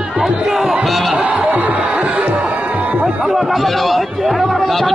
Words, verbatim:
Salamat.